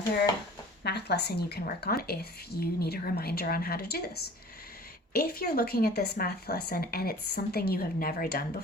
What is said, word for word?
Another math lesson you can work on if you need a reminder on how to do this. If you're looking at this math lesson and it's something you have never done before,